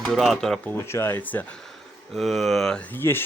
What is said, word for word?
карбюратора, виходить. Є